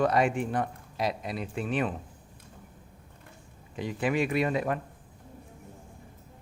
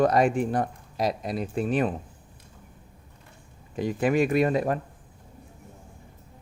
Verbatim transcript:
So I did not add anything new. Can you can we agree on that one?